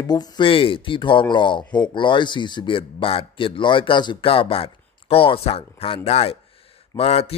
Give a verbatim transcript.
บุฟเฟ่ที่ทองหล่อหกร้อยสี่สิบเอ็ดบาทเจ็ดร้อยเก้าสิบเก้าบาทก็สั่งทานได้มาที่